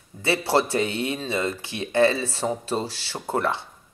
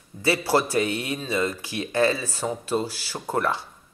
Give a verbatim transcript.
des protéines qui, elles, sont au chocolat.